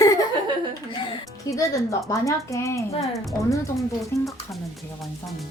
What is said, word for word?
기대된다. 만약에 네. 어느 정도 생각하면 돼요, 완성이?